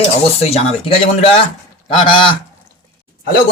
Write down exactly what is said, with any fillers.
অবশ্যই জানাবে। ঠিক আছে বন্ধুরা, টাটা। হ্যালো।